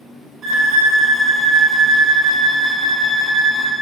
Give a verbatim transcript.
(no speech)